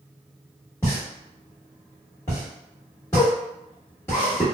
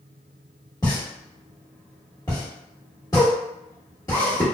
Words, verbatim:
(no speech)